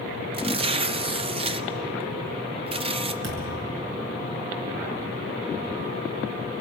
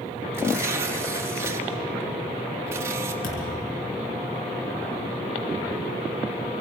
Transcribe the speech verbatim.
(no speech)